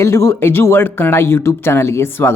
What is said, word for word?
ಎಲ್ರಿಗೂ ಎಜು word Kannada YouTube ಚಾನಲ್ಗೆ ಸ್ವಾಗತ.